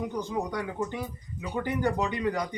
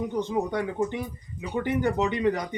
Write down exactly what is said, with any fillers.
को उसमें होता है निकोटीन, निकोटीन जब बॉडी में जाती